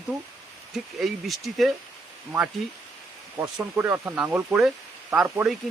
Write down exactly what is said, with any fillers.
কিন্তু ঠিক এই বৃষ্টিতে মাটি কর্ষণ করে অর্থাৎ নাঙল করে তারপরেই কিন্তু